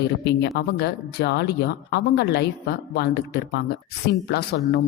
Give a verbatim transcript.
இருப்பீங்க. அவங்க ஜாலியா அவங்க லைஃப வாழ்ந்துகிட்டு இருப்பாங்க. சிம்பிளா சொல்லணும்